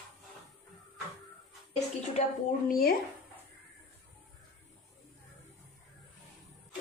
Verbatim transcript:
বেশ কিছুটা পুর নিয়ে